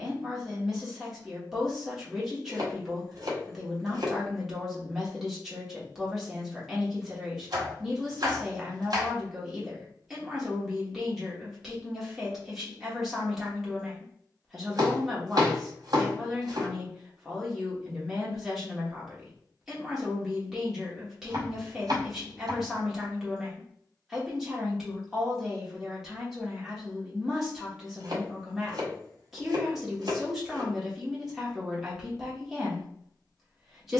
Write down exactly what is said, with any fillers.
Aunt Martha and Missus Saxby are both such rigid church people that they would not darken the doors of the Methodist Church at Plover Sands for any consideration. Needless to say, I am not allowed to go either. Aunt Martha would be in danger of taking a fit if she ever saw me talking to a man. I shall go home at once, get Mother and Connie, follow you, and demand possession of my property. Aunt Martha would be in danger of taking a fit if she ever saw me talking to a man. I've been chattering to her all day, for there are times when I absolutely must talk to someone or go mad. Curiosity was so strong that a few minutes afterward I peeped back again. Just